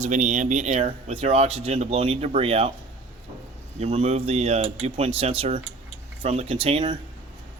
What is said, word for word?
of any ambient air with your oxygen to blow any debris out. You remove the uh, dew point sensor from the container,